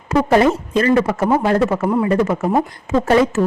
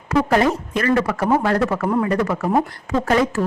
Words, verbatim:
பூக்களை இரண்டு பக்கமும் வலது பக்கமும் இடது பக்கமும் பூக்களை தூ